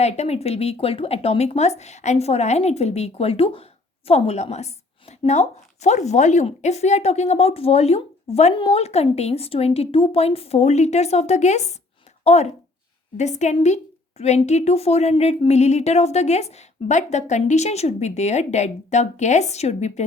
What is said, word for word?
atom it will be equal to atomic mass, and for ion it will be equal to formula mass. Now for volume, if we are talking about volume, one mole contains twenty-two point four liters of the gas, or this can be twenty to four hundred milliliter of the gas, but the condition should be there that the gas should be present